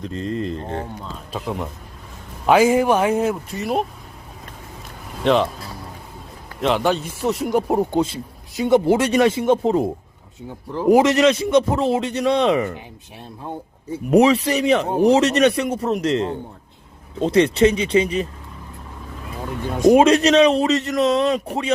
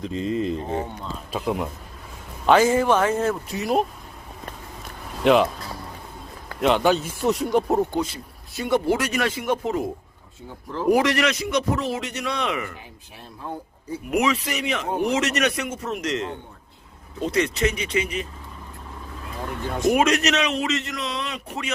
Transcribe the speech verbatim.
들이 oh 잠깐만. I have, I have. Do you know? 야, 야, 나 있어 싱가포르 꽃이. 싱가 오리지널 싱가포르. 싱가포르? 오리지널 싱가포르 오리지널. Same, same. How? 뭘 쌤이야? 오리지널 싱가포르인데. 어떻게 체인지 체인지? 오리지널 오리지널 코리아.